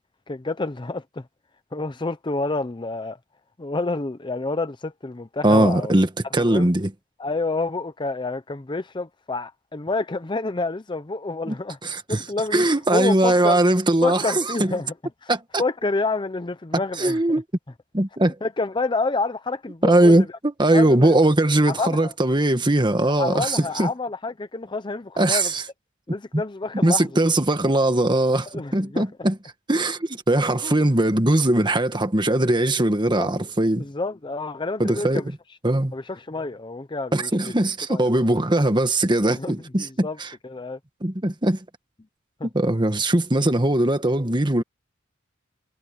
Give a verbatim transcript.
كانت جت اللقطة هو صورته ورا ال ورا ال يعني ورا الست اه، المنتخبة اللي بتتكلم المهم. دي. ايوه هو بقه كان يعني كان بيشرب فالمية كان باين انها لسه في بقه والله اقسم بالله بجد هو ايوه ايوه، فكر عرفت اللي هو. فكر فيها فكر يعمل اللي في دماغنا كان باين قوي عارف حركة بقه اللي ايوه ايوه، بيعملها بقه ما كانش بيتحرك عملها طبيعي فيها، اه. عملها عمل حاجة كأنه خلاص هينفخ المية بس مسك نفسه في آخر مسك لحظة نفسه في اخر لحظه، اه. فهي حرفيا بقت جزء من حياته، مش قادر يعيش من غيرها حرفيا. بالظبط اه غالبا تقريبا كان متخيل؟ بيشربش اه. ما بيشربش مية هو ممكن بي- بيشرب هو مية بيبخها بس كده. بالظبط كده آه، شوف مثلا هو دلوقتي اهو كبير